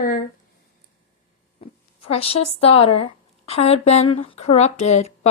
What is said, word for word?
Her precious daughter had been corrupted by